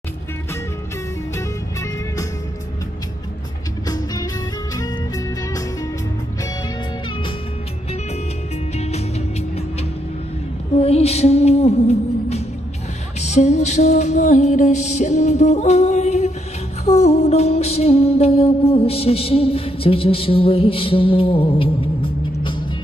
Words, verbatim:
为什么先说爱的先不爱，后动心的又不小心，这就是为什么。